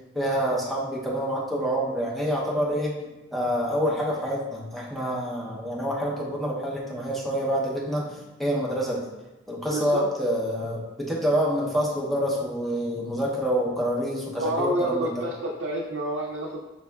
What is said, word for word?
فيها أصحاب بيكمّلوا معاك طول العمر، يعني هي يعتبر إيه، آآ أول حاجة في حياتنا، إحنا يعني أول حاجة بتربطنا بالحياة الاجتماعية شوية بعد بيتنا هي المدرسة دي. القصة بت بالضبط. بتبدأ بقى من فصل وجرس ومذاكرة وكراريس وكشاكيل اه، وكلام ويلا من ده. الحصة بتاعتنا واحنا ناخد